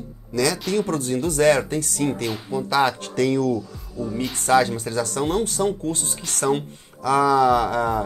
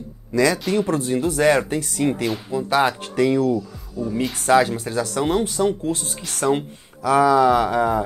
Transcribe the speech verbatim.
né? Tem o Produzindo do Zero, tem sim, tem o Contact, tem o, o Mixagem, Masterização, não são cursos que são... Ah, ah,